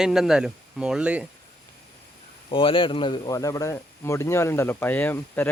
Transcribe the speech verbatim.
എന്തായാലും മുകളിൽ ഓല ഇടണത് ഓല ഇവിടെ മുടിഞ്ഞ ഓല ഉണ്ടല്ലോ പഴയ പെര